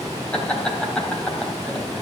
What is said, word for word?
(no speech)